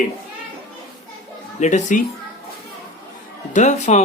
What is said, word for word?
Let us see. The